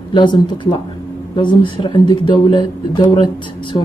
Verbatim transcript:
لازم تطلع، لازم يصير عندك دولة دورة